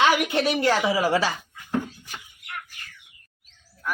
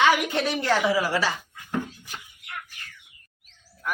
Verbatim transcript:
Ali kene mi ata lo kata.